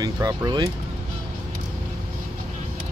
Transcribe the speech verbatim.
properly.